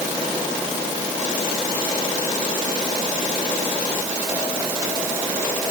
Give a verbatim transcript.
(no speech)